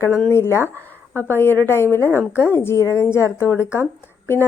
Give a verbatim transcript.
വറക്കണം എന്നില്ല. അപ്പോൾ ഈ ഒരു ടൈമിൽ നമുക്ക് ജീരകം ചേർത്ത് കൊടുക്കാം. പിന്നെ